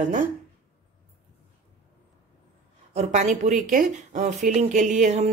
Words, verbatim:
ना। और पानी पूरी के फिलिंग के लिए हम